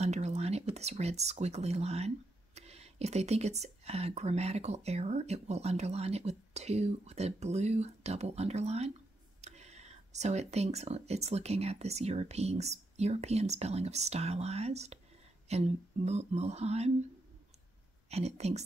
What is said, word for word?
underline it with this red squiggly line. If they think it's a grammatical error, it will underline it with two with a blue double underline. So it thinks it's looking at this European European spelling of stylized and Mulheim, and it thinks